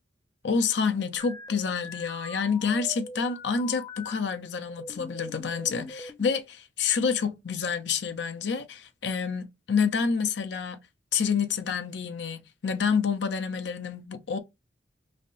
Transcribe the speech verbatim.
O sahne çok güzeldi ya. Yani gerçekten ancak bu kadar güzel anlatılabilirdi bence. Ve şu da çok güzel bir şey bence. Em, neden mesela Trinity dendiğini, neden bomba denemelerinin bu o